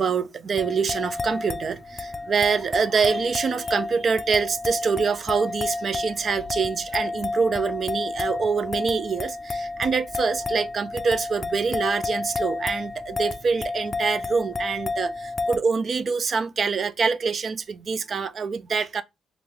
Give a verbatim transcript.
about the evolution of computer, where uh, the evolution of computer tells the story of how these machines have changed and improved over many uh, over many years. And at first, like, computers were very large and slow, and they filled entire room and uh, could only do some cal- uh, calculations with these com- uh, with that